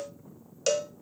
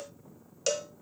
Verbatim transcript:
(no speech)